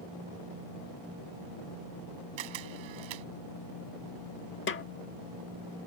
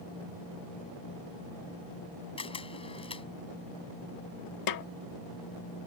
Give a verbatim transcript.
(no speech)